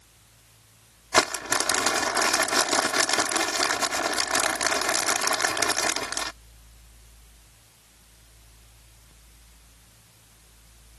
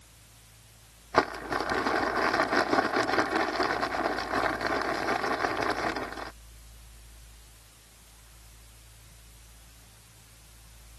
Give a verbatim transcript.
(no speech)